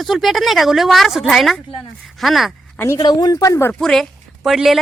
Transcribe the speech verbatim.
चूल पेटत नाही का? लय वारा सुटलाय ना. हा ना. आणि इकडे ऊन पण भरपूर आहे पडलेलं.